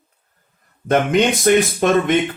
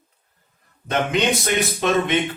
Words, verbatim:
The mean sales per week